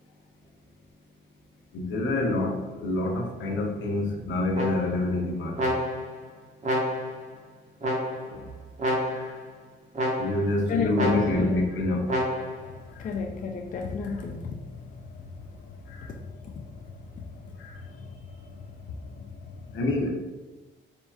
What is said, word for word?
There are a lot, lot of kind of things nowadays available in the market. You just you Correct. only let, let me know. Correct, correct, definitely. I mean,